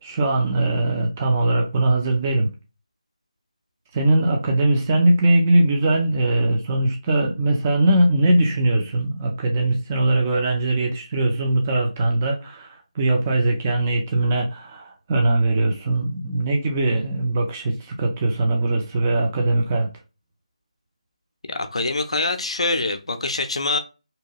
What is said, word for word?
Şu an e, tam olarak buna hazır değilim. Senin akademisyenlikle ilgili güzel e, sonuçta mesela ne, ne düşünüyorsun? Akademisyen olarak öğrencileri yetiştiriyorsun. Bu taraftan da bu yapay zekanın eğitimine önem veriyorsun. Ne gibi bakış açısı katıyor sana burası ve akademik hayat? Ya akademik hayat şöyle bakış açıma